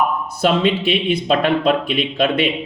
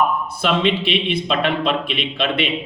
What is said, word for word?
Submit के इस button पर क्लिक कर दें।